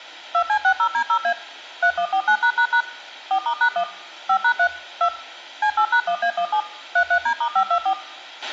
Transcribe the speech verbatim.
(no speech)